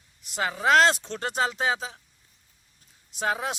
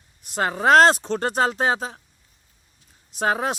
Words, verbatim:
सर्रास खोटं चालतंय. आता सर्रास